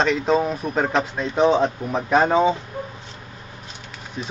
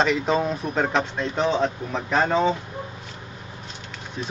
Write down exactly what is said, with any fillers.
itong super cups na ito at kung magkano